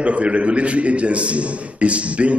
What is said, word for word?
of a regulatory agency is dangerous.